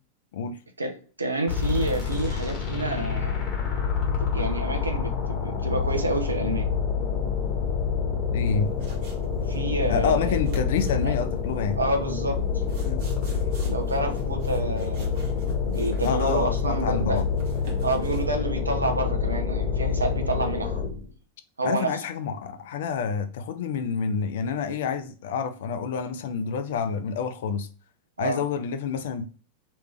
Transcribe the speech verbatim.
قول. ك كمان في في حاجات هنا، يعني أماكن بت بتبقى كويسة أوي في الألمان. ايه؟ في اه آه، اماكن تدريس الماني قصدك لغه يعني. آه بالضبط. مم. لو تعرف جوتا اه اللي هو اه سمعت أصلا عنه ده، طبعا. آه بيقولوا ده اللي بيطلّع برّه كمان، يعني في ساعات بيطلّع منها هو عارف انا عايز نفسه. حاجه مع... حاجه تاخدني من من يعني انا ايه عايز اعرف، انا اقول له انا مثلا دلوقتي على من الاول خالص عايز آه. اوصل لليفل مثلا